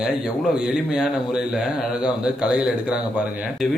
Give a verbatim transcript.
எவ்வளவு எளிமையான முறையில அழகா வந்து களைகள் எடுக்கிறாங்க பாருங்க.